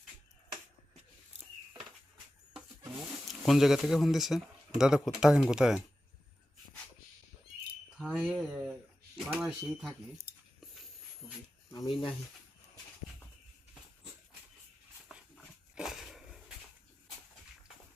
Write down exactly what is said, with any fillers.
কোন জায়গা থেকে ফোন দিছে দাদা? থাকেন কোথায়? বাংলাদেশেই থাকি আমি। নাহি